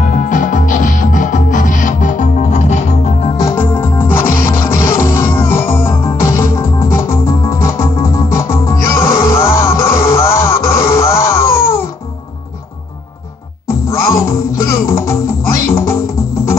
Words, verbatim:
Round two, fight!